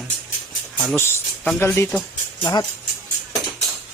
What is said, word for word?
halos tanggal dito lahat.